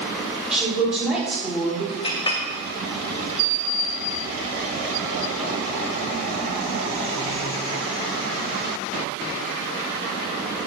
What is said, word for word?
She would to night school.